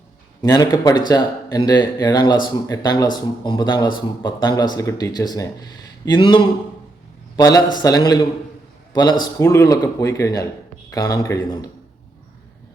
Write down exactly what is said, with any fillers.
ഞാനൊക്കെ പഠിച്ച എൻ്റെ ഏഴാം ക്ലാസ്സും എട്ടാം ക്ലാസ്സും ഒമ്പതാം ക്ലാസ്സും പത്താം ക്ലാസ്സിലൊക്കെ ടീച്ചേഴ്സിനെ ഇന്നും പല സ്ഥലങ്ങളിലും പല സ്കൂളുകളിലൊക്കെ പോയി കഴിഞ്ഞാൽ കാണാൻ കഴിയുന്നുണ്ട്.